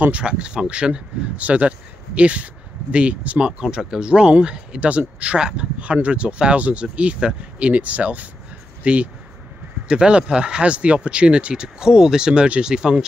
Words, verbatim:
contract function, so that if the smart contract goes wrong, it doesn't trap hundreds or thousands of ether in itself. The developer has the opportunity to call this emergency function